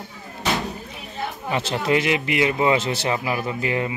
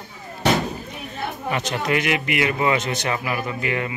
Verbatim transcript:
আচ্ছা, তো এই যে বিয়ের বয়স হয়েছে আপনার, তো বিয়ের